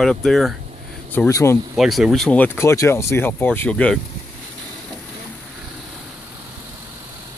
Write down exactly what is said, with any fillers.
right up there. So we're just going to, like I said, we're just going to let the clutch out and see how far she'll go.